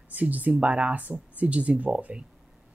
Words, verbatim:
se desembaraçam, se desenvolvem.